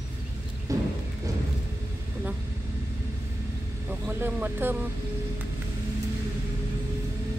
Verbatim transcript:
เนาะออกมาเริ่มมาเทิม